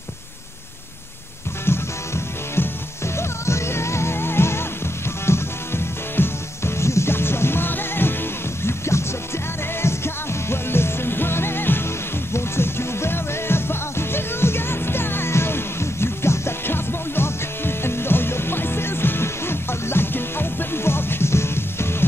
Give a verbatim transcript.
(no speech)